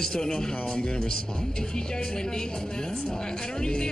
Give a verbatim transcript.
I just don't know how I'm going to respond. If you don't, Wendy, yeah. I, I don't even think